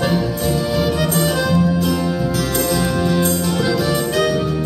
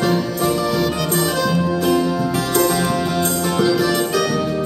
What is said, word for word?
(no speech)